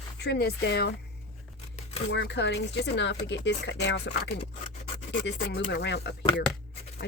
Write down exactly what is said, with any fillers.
trim this down in worm cuttings, just enough to get this cut down so I can get this thing moving around up here. I